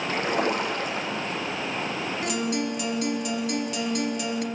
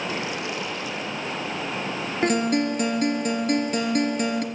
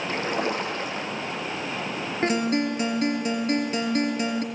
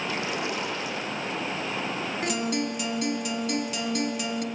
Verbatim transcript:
(no speech)